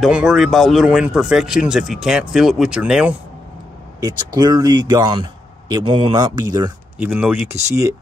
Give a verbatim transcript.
Don't worry about little imperfections. If you can't feel it with your nail, it's clearly gone. It will not be there, even though you can see it